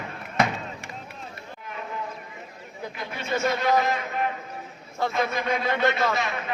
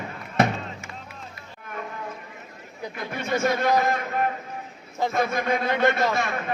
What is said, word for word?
Saraswati movement होता